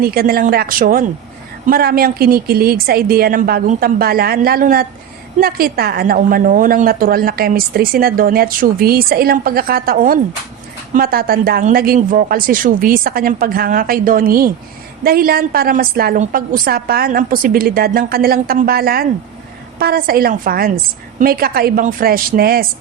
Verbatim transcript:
Hindi ka nilang reaksyon. Marami ang kinikilig sa ideya ng bagong tambalan, lalo na't nakitaan na umano ng natural na chemistry sina Donnie at Shuvi sa ilang pagkakataon. Matatanda ang naging vocal si Shuvi sa kanyang paghanga kay Donnie, dahilan para mas lalong pag-usapan ang posibilidad ng kanilang tambalan. Para sa ilang fans, may kakaibang freshness